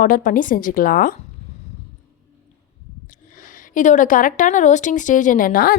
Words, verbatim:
Order பண்ணி செஞ்சுக்கலாம். இதோட கரெக்டான ரோஸ்டிங் ஸ்டேஜ் என்னென்னா